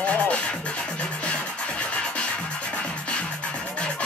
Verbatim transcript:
(no speech)